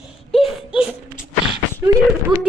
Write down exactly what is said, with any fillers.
Is is.